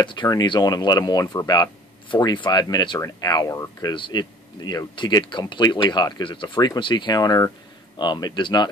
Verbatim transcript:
have to turn these on and let them on for about forty-five minutes or an hour, because it, you know, to get completely hot, because it's a frequency counter. Um, it does not